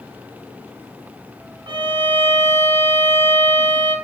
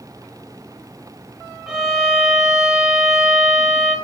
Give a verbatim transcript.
(no speech)